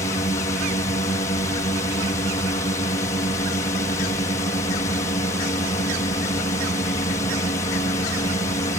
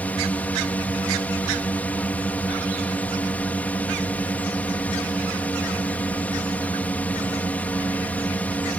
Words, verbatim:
(no speech)